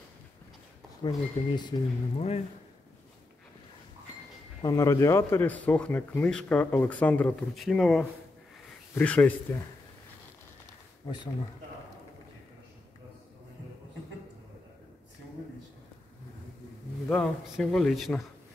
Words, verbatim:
Члени комісії немає. А на радіаторі сохне книжка Олександра Турчинова «Пришестя». Ось вона. Да, символично.